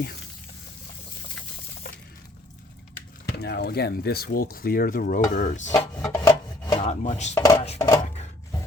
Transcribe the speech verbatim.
Now again, this will clear the rotors. Not much splashback.